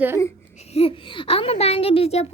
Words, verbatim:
Ama bence biz yapalım.